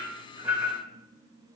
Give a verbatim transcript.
(no speech)